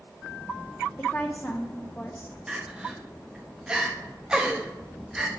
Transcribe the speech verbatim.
If I son, of course.